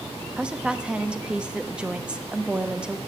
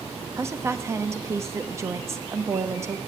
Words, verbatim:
Cut the fat hen into pieces at the joints and boil until